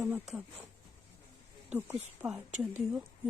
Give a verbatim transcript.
Ama tabi dokuz parça diyor.